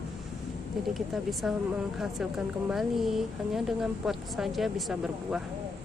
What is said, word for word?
Jadi kita bisa menghasilkan kembali, hanya dengan pot saja bisa berbuah.